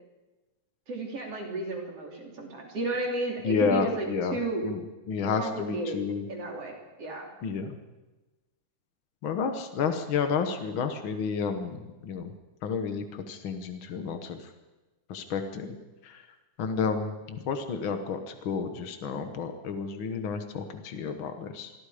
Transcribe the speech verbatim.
because you can't like reason with emotion sometimes. You know what I mean? It can be Yeah, just like yeah. too It, it has to be complicated too. in that way. Yeah. Yeah. Well, that's that's yeah, that's re that's really um, you know, kind of really puts things into a lot of perspective. And um, unfortunately, I've got to go just now, but it was really nice talking to you about this.